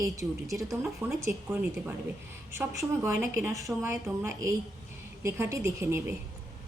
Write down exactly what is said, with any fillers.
এই চুড়ি, যেটা তোমরা ফোনে চেক করে নিতে পারবে। সব সময় গয়না কেনার সময় তোমরা এই লেখাটি দেখে নেবে।